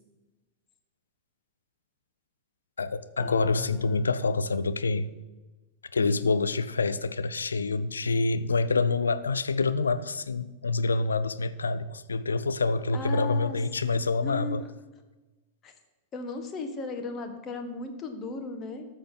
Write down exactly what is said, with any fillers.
A- Agora eu sinto muita falta, sabe do quê? Aqueles bolos de festa que era cheio de. Não é granulado, acho que é granulado sim. Uns granulados metálicos. Meu Deus do céu, aquilo quebrava meu Ah, dente, mas eu amava. eu não sei se era granulado, porque era muito duro, né?